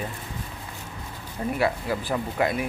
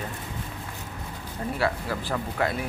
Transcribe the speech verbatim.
Ini nggak nggak bisa buka ini